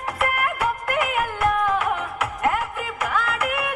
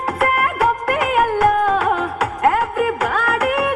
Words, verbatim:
(no speech)